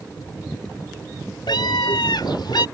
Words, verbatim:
(no speech)